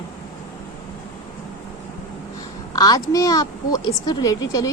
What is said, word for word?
आज मैं आपको इससे रिलेटेड चलो